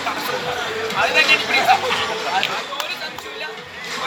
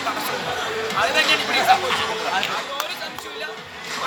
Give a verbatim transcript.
അത് തന്നെ എനിക്ക് സംഭവിച്ചു.